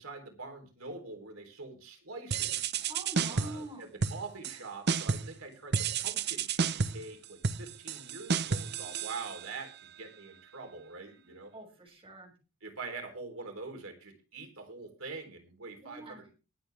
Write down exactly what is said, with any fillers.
inside the Barnes Noble where they sold slices. Oh, wow. Uh, at the coffee shop. So I think I tried the pumpkin cake like fifteen years ago and thought, wow, that could get me in trouble, right? You know? Oh, for sure. If I had a whole one of those, I'd just eat the whole thing and weigh five hundred